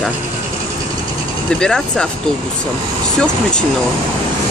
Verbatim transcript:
Добираться автобусом. Все включено.